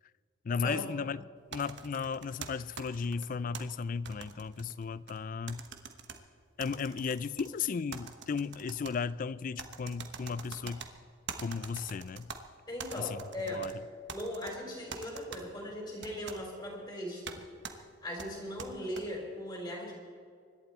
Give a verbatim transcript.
Ainda mais, ainda mais na, na- nessa parte que você falou de formar pensamento, né? Então a pessoa tá. É, é- e é difícil, assim, ter um, esse olhar tão crítico quanto uma pessoa como você, né? Assim, Então, olha. é, não, a gente, e outra coisa, quando a gente relê o nosso próprio texto, a gente não lê com um olhar de